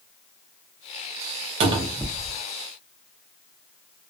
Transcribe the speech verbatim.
(no speech)